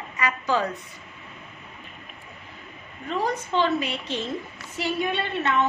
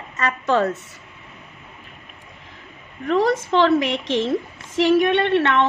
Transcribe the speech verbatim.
apples. Rules for making singular noun